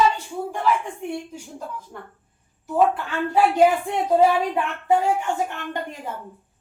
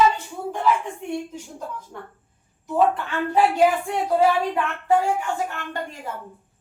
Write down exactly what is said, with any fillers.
আমি শুনতে পাইতেছি, তুই শুনতে পাস না। তোর কানটা গেছে, তোরে আমি ডাক্তারের কাছে কানটা নিয়ে যাবো।